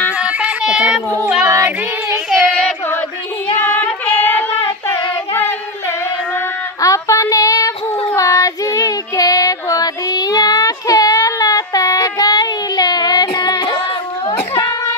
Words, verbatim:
अपने बुआ जी के गोदिया खेलत गइले ना अपने बुआ जी के गोदिया